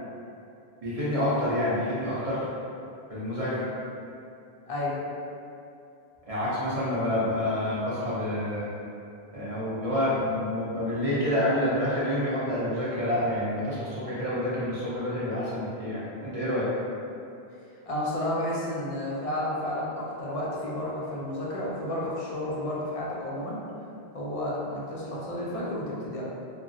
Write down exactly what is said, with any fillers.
بيفيدني اكتر، يعني بيفيدني اكتر في المذاكره. ايوه. يعني عكس مثلا لما ببقى بصحى ب... او اللي هو ببقى بالليل كده قبل في اخر يومي هبدا المذاكره، لا يعني لما تصحى الصبح كده وتذاكر من الصبح بدري بيبقى احسن بكتير. يعني انت ايه رايك؟ انا الصراحه بحس ان فعلا فعلا اكتر وقت فيه بركه في المذاكره وفي بركه في الشغل وفي بركه في حياتك عموما هو انك تصحى تصلي الفجر وتبتدي على طول.